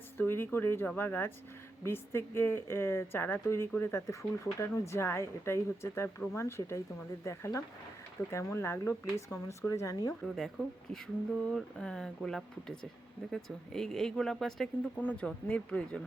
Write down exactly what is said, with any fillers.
তৈরি করে জবা গাছ বীজ থেকে চারা তৈরি করে তাতে ফুল ফোটানো যায়, এটাই হচ্ছে তার প্রমাণ, সেটাই তোমাদের দেখালাম। তো কেমন লাগলো প্লিজ কমেন্টস করে জানিও। তো দেখো কি সুন্দর গোলাপ ফুটেছে, দেখেছো? এই এই গোলাপ গাছটা কিন্তু কোনো যত্নের প্রয়োজন